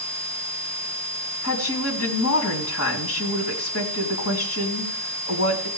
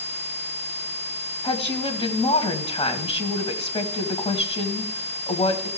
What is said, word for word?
Had she lived in modern times, she would have expected the question, what